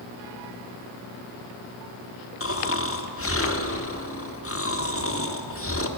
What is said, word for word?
(no speech)